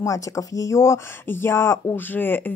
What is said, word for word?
матиков. Ее я уже